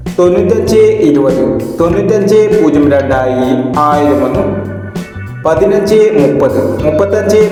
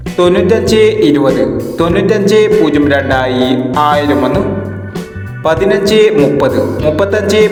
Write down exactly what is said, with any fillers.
തൊണ്ണൂറ്റഞ്ച് ഇരുപത് തൊണ്ണൂറ്റഞ്ച് പൂജ്യം രണ്ടായി ആയിരം വന്നു. പതിനഞ്ച് മുപ്പത് മുപ്പത്തഞ്ച്